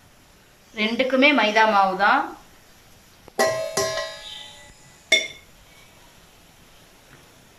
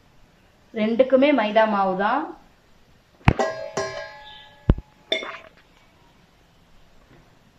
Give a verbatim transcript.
ரெண்டுக்குமே மைதா மாவு தான்.